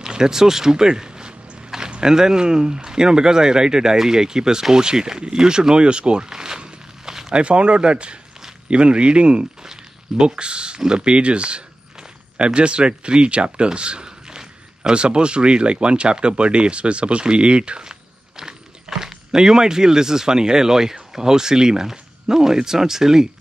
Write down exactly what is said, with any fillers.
That's so stupid. And then, you know, because I write a diary, I keep a score sheet. You should know your score. I found out that even reading books, the pages, I've just read three chapters. I was supposed to read like one chapter per day. So it's supposed to be eight. Now you might feel this is funny. Hey, Loy, how silly, man. No, it's not silly.